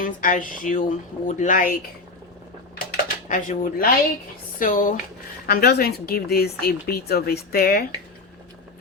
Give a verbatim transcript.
as you would like as you would like. So I'm just going to give this a bit of a stir